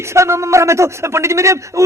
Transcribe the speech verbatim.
पंडित मेरे